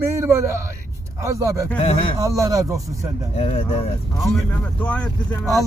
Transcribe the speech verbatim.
beyin var ya. Az daha ben. Allah razı olsun senden. Evet evet. Amin Mehmet. Dua et bize Mehmet.